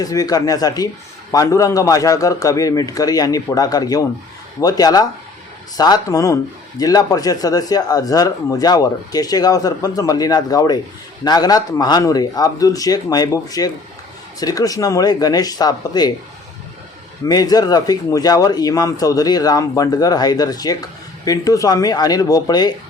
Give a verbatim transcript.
यशस्वी करण्यासाठी पांडुरंग माशाळकर, कबीर मिटकर यांनी पुढाकार घेऊन व त्याला साथ म्हणून जिल्हा परिषद सदस्य अझहर मुजावर, केशेगाव सरपंच मल्लीनाथ गावडे, नागनाथ महानुरे, अब्दुल शेख, महबूब शेख, श्रीकृष्ण मुळे, गणेश सापते, मेजर रफिक मुजावर, इमाम चौधरी, राम बंडगर, हैदर शेख, पिंटू स्वामी, अनिल भोपळे